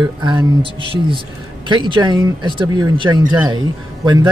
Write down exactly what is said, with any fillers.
And she's Katie Jane, S W and Jane Day. When they